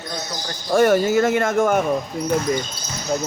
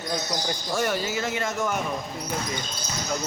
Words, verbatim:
Compress ko. O yun, yung ginagawa ko, yung gabi, bago